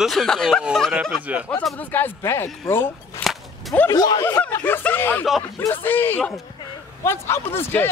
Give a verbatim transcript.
Listen to oh, what happens here? What's up with this guy's back, bro? What? What? You see? You see? What's up with this guy?